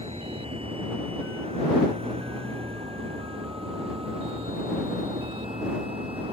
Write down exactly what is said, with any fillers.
(no speech)